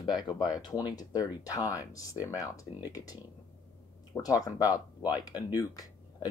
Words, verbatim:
tobacco by a twenty to thirty times the amount in nicotine. We're talking about like a nuke, a